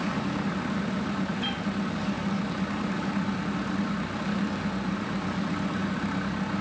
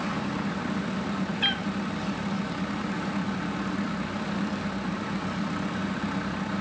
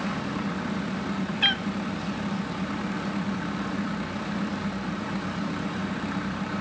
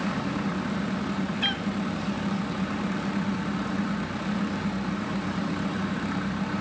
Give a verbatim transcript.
(no speech)